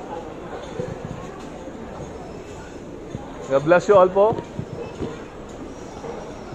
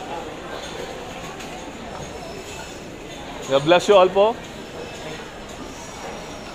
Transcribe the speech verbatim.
God bless you all po.